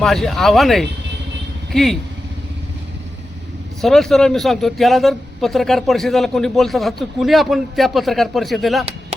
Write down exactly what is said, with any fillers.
माझे आव्हान आहे की सरळ सरळ मी सांगतो, त्याला जर पत्रकार परिषदेला कोणी बोलतात तर कुणी आपण त्या पत्रकार परिषदेला